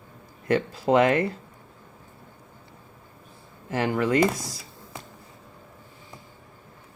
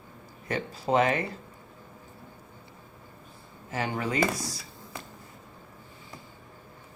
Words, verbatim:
hit play, and release.